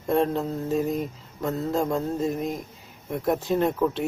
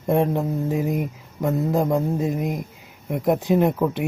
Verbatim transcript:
रणनंदिनी मंदमंदिनी कथिन कुटी